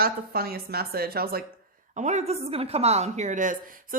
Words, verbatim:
got the funniest message. I was like, I wonder if this is going to come out, and here it is. So